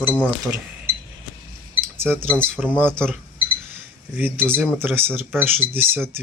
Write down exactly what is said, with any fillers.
трансформатор. Це трансформатор від дозиметра ес ер пі шістдесят